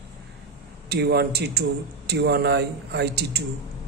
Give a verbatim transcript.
T one, T two, T one I, I T two.